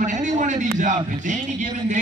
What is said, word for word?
Any one of these outfits, any given day.